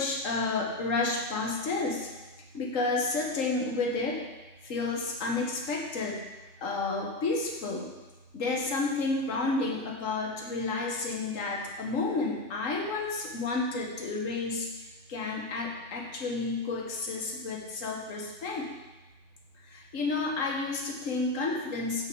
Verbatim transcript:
uh, rush past this because sitting with it feels unexpected, uh, peaceful. There's something grounding about realizing that a moment I once wanted to erase can ac- actually coexist with self respect. You know, I used to think confidence